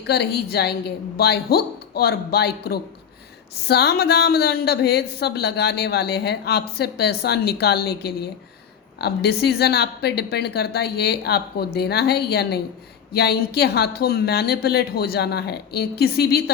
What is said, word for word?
कर ही जाएंगे, by hook और बाय क्रुक। साम दाम दंड भेद सब लगाने वाले हैं आपसे पैसा निकालने के लिए। अब डिसीज़न आप पे डिपेंड करता है ये आपको देना है या नहीं, या इनके हाथों मैनिपुलेट हो जाना है किसी भी